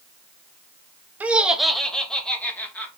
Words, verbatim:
(no speech)